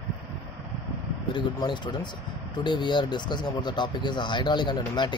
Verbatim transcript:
Very good morning students. Today we are discussing about the topic is hydraulic and pneumatic.